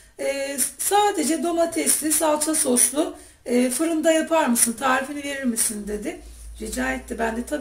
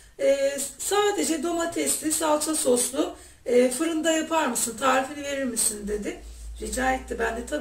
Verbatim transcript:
Ee, sadece domatesli, salça soslu e, fırında yapar mısın? Tarifini verir misin dedi. Rica etti. Ben de tabii